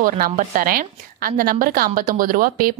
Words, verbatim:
ஒரு நம்பர் தரேன். அந்த நம்பருக்கு ஐம்பத்தொம்பது ரூபா பே